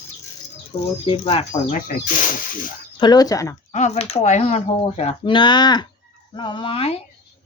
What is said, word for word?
โทสิบบาทปล่อยไว้ใส่เชือกเสือเพลอจะน่ะอ๋อไปปล่อยให้มันโทซะน่ะหน่อไม้